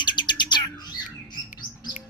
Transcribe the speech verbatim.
(no speech)